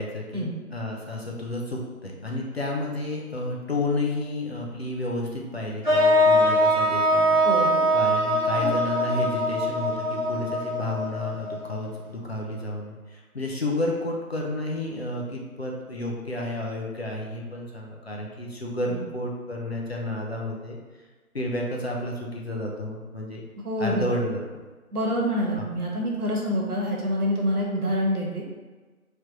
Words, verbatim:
की हं. अ, असं-असं तुझं चुकतंय आणि त्यामध्ये अ, टोनही आपली व्यवस्थित पाहिजे जेव्हा फीडबॅक असा देताना. हो, हो. कारण की काही जणांना हेजिटेशन होतं, की पुढच्याची भावना दुखावच दुखावली जाऊ नये. म्हणजे शुगर कोट करणंही अ, कितपत योग्य आहे, अयोग्य आहे हे पण सांगा? कारण की शुगर हं. कोट करण्याच्या नादामध्ये फीडबॅकच आपला चुकीचा जातो म्हणजे हो, हो. अर्धवट जातो. बरोबर म्हणालात हां. तुम्ही. आता मी खरं सांगू का ह्याच्यामध्ये मी तुम्हाला एक उदाहरण देते.